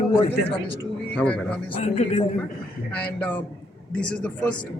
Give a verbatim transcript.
Two versions, one is two wheel and one is four wheel format. And uh, this is the first